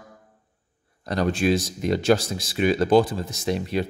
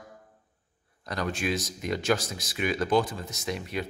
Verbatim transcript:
and I would use the adjusting screw at the bottom of the stem here